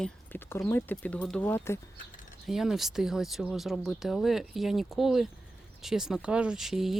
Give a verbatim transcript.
підкормити, підгодувати. Я не встигла цього зробити, але я ніколи, чесно кажучи, її